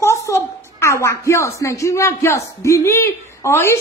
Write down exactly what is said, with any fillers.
cause of our girls, Nigerian girls, Benin or